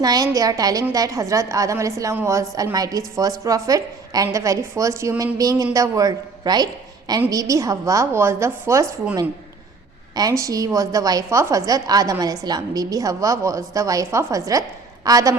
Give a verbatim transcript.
nine, they are telling that Hazrat Adam alayhi salam was Almighty's first prophet and the very first human being in the world, right? And Bibi Hawa was the first woman and she was the wife of Hazrat Adam alayhi salam. Bibi Hawa was the wife of Hazrat Adam